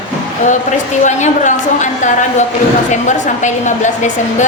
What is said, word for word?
E, peristiwanya berlangsung antara dua puluh November sampai lima belas Desember